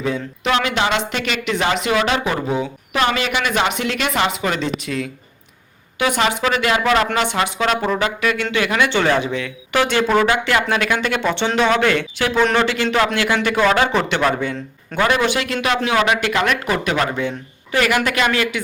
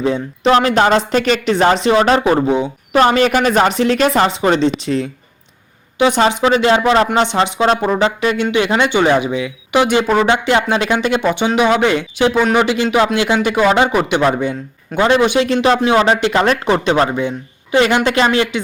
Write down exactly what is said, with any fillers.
দেবেন। তো আমি দারাজ থেকে একটি জার্সি অর্ডার করব। তো আমি এখানে জার্সি লিখে সার্চ করে দিচ্ছি। তো সার্চ করে দেওয়ার পর আপনার সার্চ করা প্রোডাক্টে কিন্তু এখানে চলে আসবে। তো যে প্রোডাক্টটি আপনার এখান থেকে পছন্দ হবে সেই পণ্যটি কিন্তু আপনি এখান থেকে অর্ডার করতে পারবেন। ঘরে বসেই কিন্তু আপনি অর্ডারটি কালেক্ট করতে পারবেন। তো এখান থেকে আমি একটি